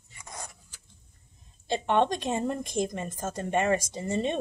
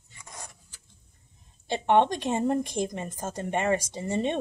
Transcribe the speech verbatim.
It all began when cavemen felt embarrassed in the nude.